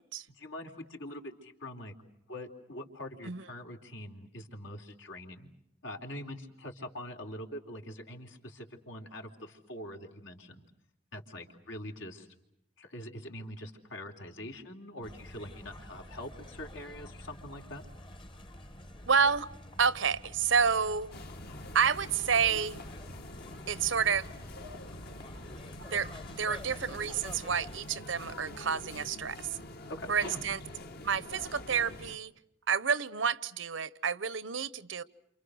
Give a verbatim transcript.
Do you mind if we dig a little bit deeper on, like, what what part of your Mhm. current routine is the most draining? Uh, I know you mentioned touched up on it a little bit, but, like, is there any specific one out of the four that you mentioned that's, like, really just is is it mainly just the prioritization, or do you feel like you not have help in certain areas or something like that? Well, okay. So I would say it's sort of there there are different reasons why each of them are causing us stress. Okay. For instance, my physical therapy, I really want to do it. I really need to do it.